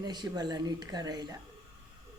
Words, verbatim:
नशिबाला नीट करायला.